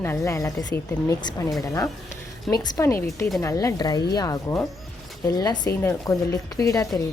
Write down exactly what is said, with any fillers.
நல்லா எல்லாத்தையும் சேர்த்து மிக்ஸ் பண்ணி விடலாம். மிக்ஸ் பண்ணி விட்டு இது நல்லா ட்ரை ஆகும். எல்லாம் சேர்ந்து கொஞ்சம் லிக்விடாக தெரியும்.